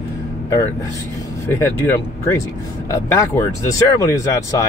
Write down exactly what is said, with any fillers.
or yeah, dude, I'm crazy. Uh, backwards. The ceremony was outside.